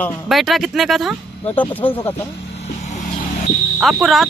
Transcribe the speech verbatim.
बैटरा कितने का था? बैटरा पचपन सौ का था। आपको रात